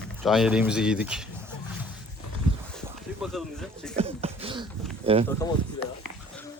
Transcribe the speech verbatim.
Can yeleğimizi giydik. Çek bakalım bize. Çekelim mi? Evet. Takamadık bile ya.